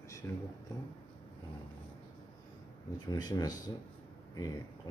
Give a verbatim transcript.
하시는 것도 어, 중심에서 이